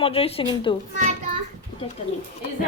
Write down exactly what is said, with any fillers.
মজা হয়েছে কিন্তু